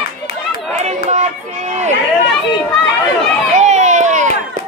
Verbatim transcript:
That is Marcy.